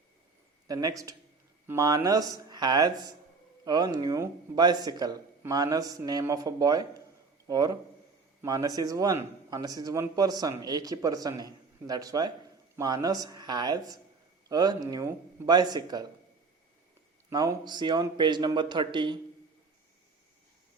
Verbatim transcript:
The next, Manas has a new bicycle. Manas, name of a boy, or Manas is one. Manas is one person. एक ही person है. That's why Manas has a new bicycle. Now see on page number thirty.